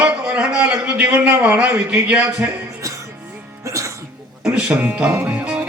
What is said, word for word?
વર્ષના લગ્ન જીવનના વાળા વીતી ગયા છે અને સંતાન